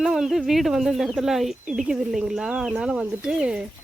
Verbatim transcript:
ஆனால் வந்து வீடு வந்து இந்த இடத்துல இடிக்குது இல்லைங்களா, அதனால் வந்துட்டு